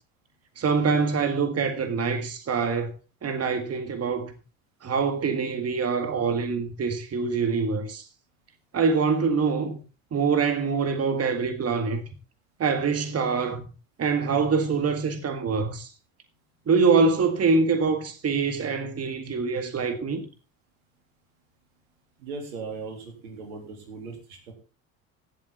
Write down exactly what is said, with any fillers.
Sometimes I look at the night sky and I think about how tiny we are all in this huge universe. I want to know more and more about every planet, every star, and how the solar system works. Do you also think about space and feel curious like me? Yes, I also think about the solar system